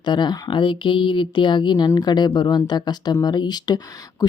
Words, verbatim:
ಥರ ಅದಕ್ಕೆ ಈ ರೀತಿಯಾಗಿ ನನ್ನ ಕಡೆ ಬರುವಂಥ ಕಸ್ಟಮರ್ ಇಷ್ಟು ಖುಷಿ